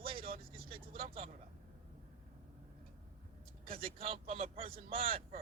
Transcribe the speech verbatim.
Wait, on, let's get straight to what I'm talking about. Because it comes from a person's mind first.